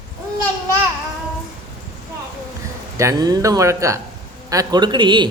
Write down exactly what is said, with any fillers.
രണ്ടും വഴക്ക ആ കൊടുക്കടി.